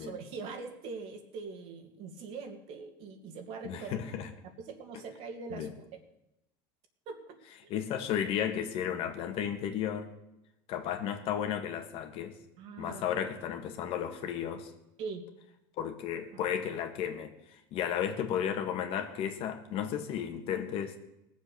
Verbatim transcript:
sobrellevar este, este incidente y, y se pueda recuperar. La puse como cerca ahí de la Bien. azúcar. Esa yo diría que si era una planta de interior, capaz no está bueno que la saques, más Ah, ahora que están empezando los fríos, sí. porque puede que la queme. Y a la vez te podría recomendar que esa, no sé si intentes